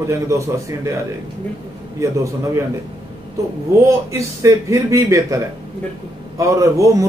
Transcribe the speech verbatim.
हो जाएंगे, दो सौ अस्सी अंडे आ जाएंगे या दो सौ नब्बे अंडे, तो वो इससे फिर भी बेहतर है। और वो